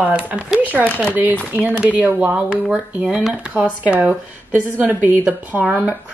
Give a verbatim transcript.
I'm pretty sure I showed these in the video while we were in Costco. This is going to be the Parm